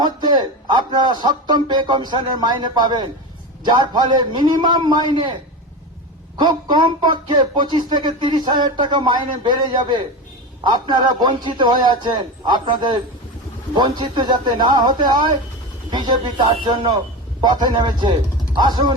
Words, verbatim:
মধ্যে আপনারা সপ্তম পে কমিশনের মাইনে পাবেন, যার ফলে মিনিমাম মাইনে খুব কম পক্ষে পঁচিশ থেকে তিরিশ হাজার টাকা মাইনে বেড়ে যাবে। আপনারা বঞ্চিত হয়ে আছেন, আপনাদের বঞ্চিত যাতে না হতে হয় বিজেপি তার জন্য পথে নেমেছে। আসুন